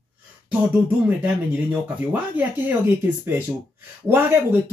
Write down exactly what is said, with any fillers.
Todo dume damenyire nyoka bi wage akiheo giki special wage